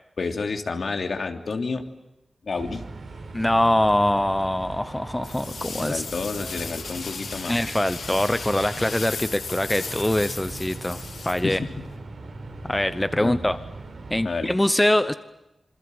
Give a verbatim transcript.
Pues eso sí está mal, era Antonio Gaudí. No, ¿cómo Le es? faltó, se le faltó un poquito Me más. faltó recordar las clases de arquitectura que tuve, Sosito. Fallé. A ver, le pregunto, ¿en qué Hágale. museo